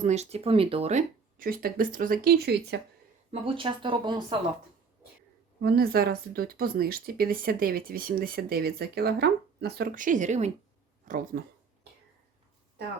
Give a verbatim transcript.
знижці помідори. Щось так швидко закінчується. Мабуть, часто робимо салат. Вони зараз йдуть по знижці п'ятдесят дев'ять вісімдесят дев'ять за кілограм на сорок шість гривень ровно. Так,